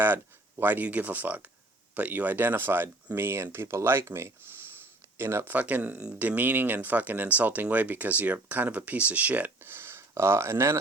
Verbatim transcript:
bad. Why do you give a fuck? But you identified me and people like me in a fucking demeaning and fucking insulting way because you're kind of a piece of shit. Uh, and then